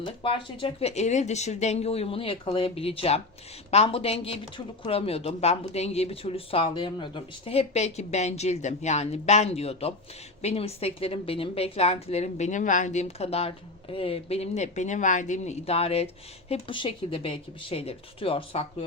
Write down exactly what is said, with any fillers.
başlayacak ve eril dişil denge uyumunu yakalayabileceğim. Ben bu dengeyi bir türlü kuramıyordum. Ben bu dengeyi bir türlü sağlayamıyordum. İşte hep belki bencildim. Yani ben diyordum. Benim isteklerim, benim beklentilerim, benim verdiğim kadar e, benimle benim verdiğimle idare et. Hep bu şekilde belki bir şeyleri tutuyor, saklıyor.